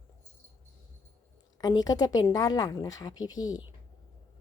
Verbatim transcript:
อันนี้ก็จะเป็นด้านหลังนะคะพี่ๆ